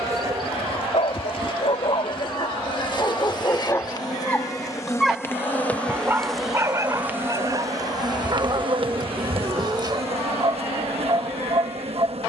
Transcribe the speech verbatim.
(no speech)